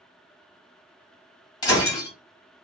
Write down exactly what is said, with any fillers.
(no speech)